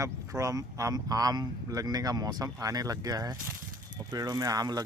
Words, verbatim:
अब थोड़ा आम आम लगने का मौसम आने लग गया है और पेड़ों में आम लग